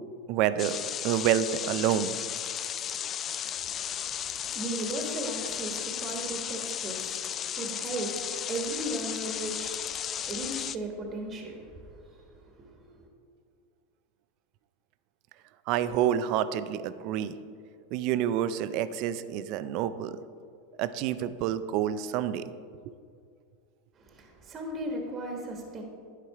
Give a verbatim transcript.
whether uh, wealth alone. Universal access to quality textbooks would help every learner reach, reach their potential. I wholeheartedly agree. Universal access is a noble, achievable goal someday. Someday requires a step